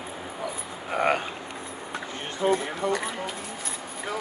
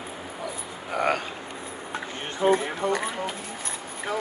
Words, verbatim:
Uh, Kobe, Kobe, Kobe.